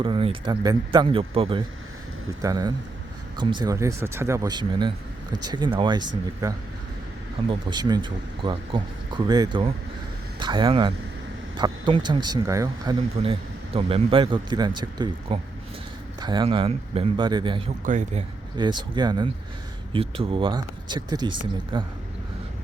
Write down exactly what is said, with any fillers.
는 일단 맨땅 요법을 일단은 검색을 해서 찾아보시면은 그 책이 나와 있으니까 한번 보시면 좋을 것 같고, 그 외에도 다양한 박동창 씨인가요? 하는 분의 또 맨발 걷기라는 책도 있고, 다양한 맨발에 대한 효과에 대해 소개하는 유튜브와 책들이 있으니까